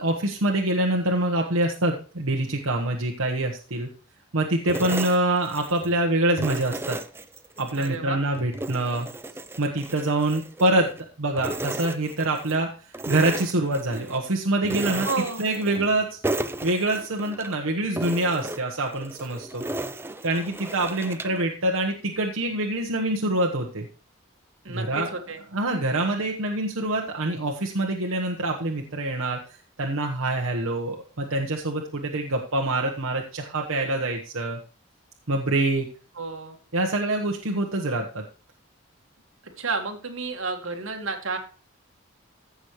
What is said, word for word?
ऑफिसमध्ये गेल्यानंतर मग आपले असतात डेलीची कामं जे काही असतील. मग तिथे पण अ, आपापल्या वेगळ्याच मजा असतात. आपल्या अरे वाह! मित्रांना भेटणं, मग तिथं जाऊन परत बघा कसं हे तर आपल्या घराची सुरुवात झाली. ऑफिसमध्ये गेलं ना हो. तिथं एक वेगळंच वेगळंच म्हणतात ना, वेगळीच दुनिया असते असं आपण समजतो. कारण की तिथं आपले मित्र भेटतात आणि तिकडची एक वेगळीच नवीन सुरुवात होते. घरा नक्कीच होते. हां, घरामध्ये एक नवीन सुरुवात आणि ऑफिसमध्ये गेल्यानंतर आपले मित्र येणार. त्यांना हाय, हॅलो. मग त्यांच्यासोबत कुठेतरी गप्पा मारत-मारत चहा प्यायला जायचं. मग ब्रेक, हो. या सगळ्या गोष्टी होतच राहतात. अच्छा, मग तुम्ही अ, घरनं ना चहा